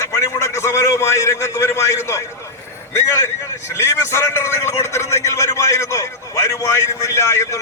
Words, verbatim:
പണിമുടക്ക് സമരവുമായി രംഗത്ത് വരുമായിരുന്നു. നിങ്ങൾ ലീവ് സറണ്ടർ നിങ്ങൾ കൊടുത്തിരുന്നെങ്കിൽ വരുമായിരുന്നു വരുമായിരുന്നില്ല എന്നുള്ള